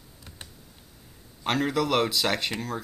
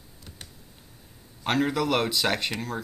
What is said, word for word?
Under the load section, we're